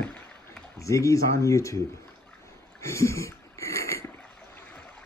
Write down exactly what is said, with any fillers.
Ziggy's on YouTube.